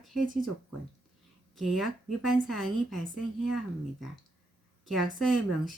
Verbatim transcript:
해지 조건, 계약 위반 사항이 발생해야 합니다. 계약서에 명시